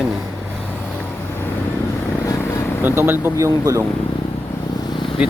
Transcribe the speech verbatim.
Doon tumalbog yung gulong. Dito